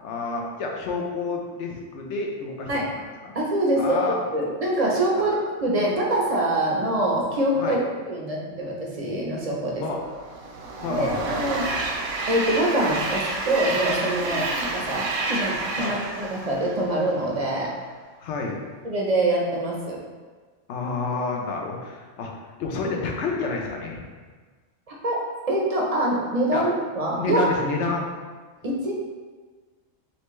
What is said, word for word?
ああ、じゃあ、昇降デスクで動かしてはい。る感じですか？あ、そうです、そうであす。なんか、昇降デスクで高さの記憶あ、ができはい。るようになって、私の昇降デスク。はあ、はあで、そはの、えっと、ボタンを押すと、もうそれの高さ、決ま、決まっあ、た高さで止まるので、あ、はい。それでやってます。ああ、なるほど。あ、でもそれで高いんじゃないですかね。高い、えっと、あ、値段であ、すか？いや、値段です、値段。いち、